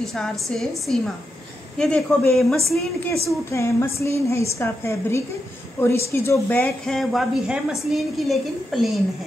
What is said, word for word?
हिसार से सीमा। ये देखो बे, मसलिन के सूट हैं, मसलिन है इसका फैब्रिक, और इसकी जो बैक है वह भी है मसलिन की लेकिन प्लेन है।